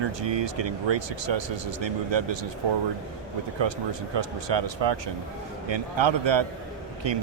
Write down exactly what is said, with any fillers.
synergies, getting great successes as they move that business forward with the customers and customer satisfaction. And out of that